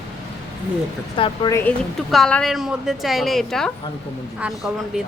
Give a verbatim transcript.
তারপরে এই একটু কালারের মধ্যে চাইলে এটা আনকমন দিয়ে